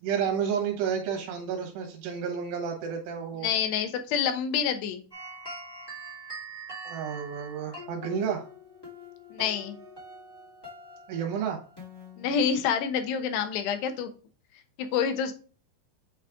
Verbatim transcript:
यार अमेजोन ही तो है, क्या शानदार, उसमें से जंगल वंगल आते रहते हैं वो। नहीं नहीं, सबसे लंबी नदी। आ, आ, गंगा। नहीं। यमुना। नहीं, सारी नदियों के नाम लेगा क्या तू? कि कोई तो।